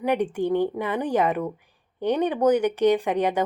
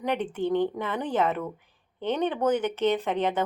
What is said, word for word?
ನಡಿತೀನಿ, ನಾನು ಯಾರು, ಏನಿರ್ಬೋದು ಇದಕ್ಕೆ ಸರಿಯಾದ